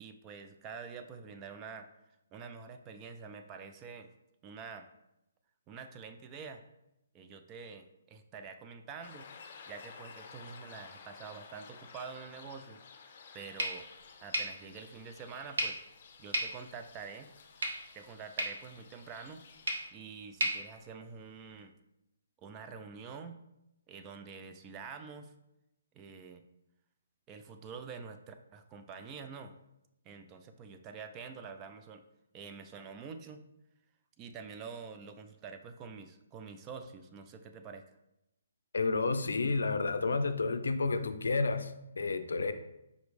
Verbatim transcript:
y pues cada día pues brindar una, una mejor experiencia. Me parece una, una excelente idea. Eh, yo te estaré comentando, ya que pues estos días me la he pasado bastante ocupado en el negocio, pero apenas llegue el fin de semana pues yo te contactaré, te contactaré pues muy temprano, y si quieres hacemos un, una reunión eh, donde decidamos eh, el futuro de nuestras compañías, ¿no? Entonces pues yo estaré atento, la verdad me, son, eh, me sonó mucho, y también lo, lo consultaré pues con mis, con mis socios, no sé qué te parezca. Eh, bro, sí, la verdad, tómate todo el tiempo que tú quieras. Eh, tú eres